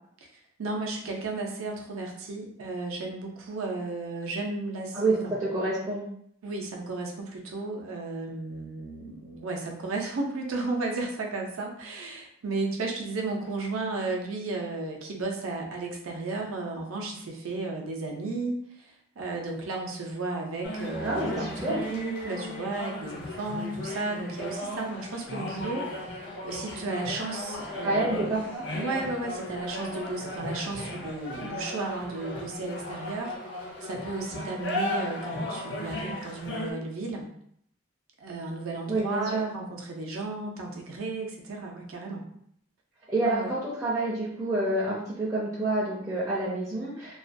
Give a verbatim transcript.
Non, moi, je suis quelqu'un d'assez introverti. Heu, j'aime beaucoup, heu, j'aime la Ah s oui, ça enfin, te correspond. oui, ça me correspond plutôt, hem, ouais, ça me correspond plutôt, on va dire ça comme ça. Mais tu vois, je te disais, mon conjoint, heu, lui, heu, qui bosse à à l'extérieur, heu, en revanche, il s'est fait, heu, des amis. Heu, donc là, on se voit avec, heu, Ah, bah, voilà, en super. tenue, heu, tu vois, avec les enfants, tout ça. Donc il y a aussi ça. Moi, je pense que le boulot, heu, si tu as la chance, Ça aide des fois. heu, ouais, ouais, ouais, si tu as la chance de bosser, enfin la chance ou le ou le choix, hein, de bosser à l'extérieur, ça peut aussi t'amener, heu, quand tu arrives dans une nouvelle ville, heu, un nouvel Oui, bien sûr. endroit, rencontrer des gens, t'intégrer et cetera. Ouais, carrément. Et Ouais, alors ouais. quand on travaille du coup, heu, un petit peu comme toi donc heu, à la maison,